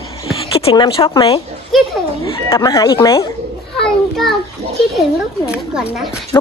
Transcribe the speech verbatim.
คิดถึงน้ำโชคไหมคิดถึงกลับมาหาอีกไหมก็คิดถึงลูกหนูก่อนนะ